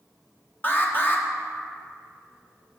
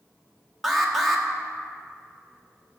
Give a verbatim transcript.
(no speech)